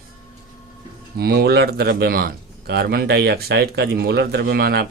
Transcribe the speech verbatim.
molar द्रव्यमान, carbon dioxide का जो मोलर द्रव्यमान आप